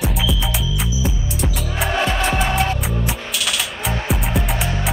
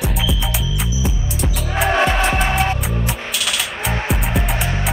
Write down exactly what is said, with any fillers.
(no speech)